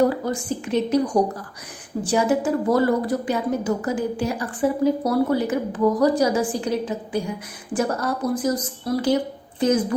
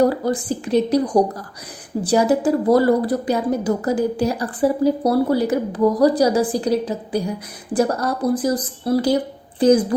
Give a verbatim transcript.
और, और सीक्रेटिव होगा। ज़्यादातर वो लोग जो प्यार में धोखा देते हैं अक्सर अपने फ़ोन को लेकर बहुत ज़्यादा सीक्रेट रखते हैं। जब आप उनसे उस उनके फेसबुक